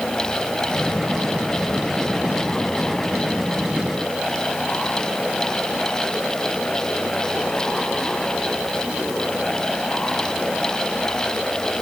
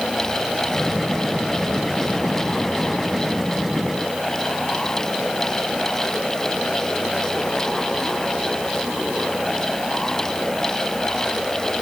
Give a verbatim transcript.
(no speech)